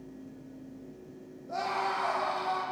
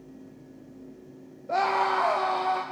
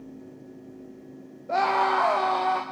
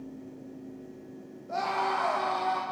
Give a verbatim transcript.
(no speech)